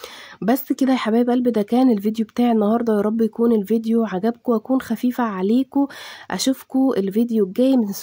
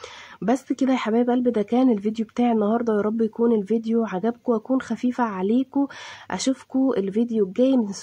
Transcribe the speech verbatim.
بس كده يا حبايب قلبي، ده كان الفيديو بتاعي النهارده. يا رب يكون الفيديو عجبكم واكون خفيفه عليكم. اشوفكم الفيديو الجاي.